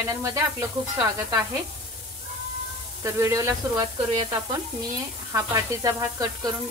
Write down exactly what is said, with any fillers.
Channel मध्ये आपलं खूप स्वागत आहे। तर व्हिडिओला सुरुवात करूयात आपण। मी हा पाठीचा भाग कट करून